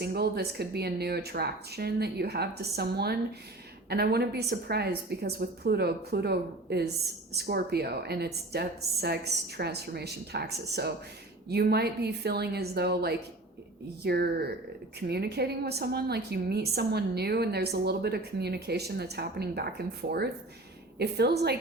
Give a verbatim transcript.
single, this could be a new attraction that you have to someone. And I wouldn't be surprised, because with Pluto, Pluto is Scorpio and it's death, sex, transformation, taxes. So you might be feeling as though like you're communicating with someone, like you meet someone new and there's a little bit of communication that's happening back and forth. It feels like